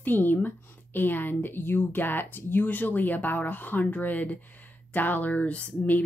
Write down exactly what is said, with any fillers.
theme, and you get usually about a hundred dollars, maybe